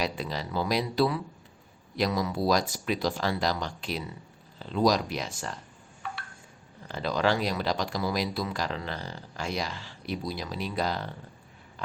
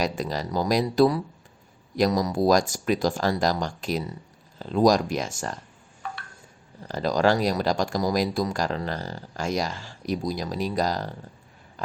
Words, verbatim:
dengan momentum yang membuat spiritual Anda makin luar biasa. Ada orang yang mendapatkan momentum karena ayah ibunya meninggal,